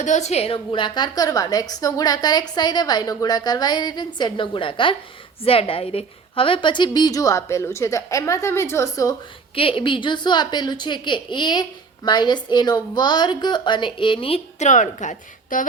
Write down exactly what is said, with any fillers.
પદો છે એનો ગુણાકાર કરવાનો. એક્સનો ગુણાકાર એક્સ આઈ રે, વાયનો ગુણાકાર વાય રે, ઝેડનો ગુણાકાર ઝેડ આઈ રે. હવે પછી બીજું આપેલું છે તો એમાં તમે જોશો કે બીજું શું આપેલું છે કે એ માઇનસ એનો વર્ગ અને એની ત્રણ ઘાત. તો હવે